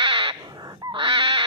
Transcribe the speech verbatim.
(no speech)